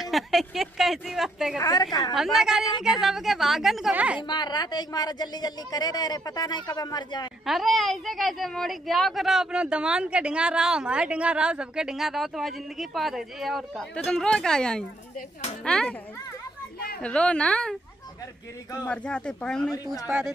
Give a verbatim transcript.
ये कैसी बात है? हमने कहा इनके सबके भागन को बीमार रहा तो एक मारा जल्दी जल्दी करे रहे रहे पता नहीं कब मर जाए। अरे ऐसे कैसे मोड़ी ब्याह करो अपना दमान के ढिंगा रहा हमारे ढिंगा रहा सबके ढिंगा रहा तुम्हारी जिंदगी पार है जी। और का तो तुम रो का आई रो ना मर जाते पानी नहीं पूछ पाते